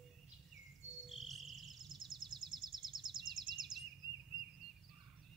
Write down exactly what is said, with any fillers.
(no speech)